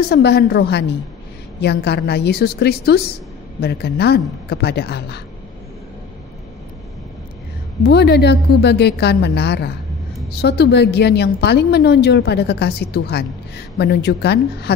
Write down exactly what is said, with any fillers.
Persembahan rohani yang karena Yesus Kristus berkenan kepada Allah. Buah dadaku bagaikan menara, suatu bagian yang paling menonjol pada kekasih Tuhan, menunjukkan